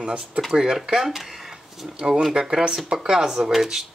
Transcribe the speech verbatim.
У нас такой аркан, он как раз и показывает, что